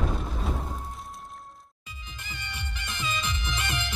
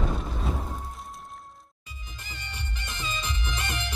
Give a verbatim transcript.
(no speech)